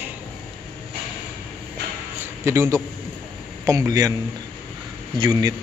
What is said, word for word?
Jadi untuk pembelian unit